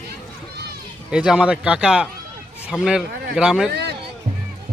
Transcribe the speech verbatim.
এই যে আমাদের কাকা সামনের গ্রামের